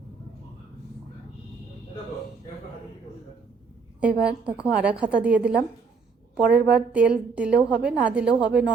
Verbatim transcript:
এবার দেখো আর এক হাতা দিয়ে দিলাম। পরের বার তেল দিলেও হবে, না দিলেও হবে।